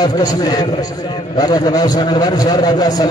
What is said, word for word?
Raja Raja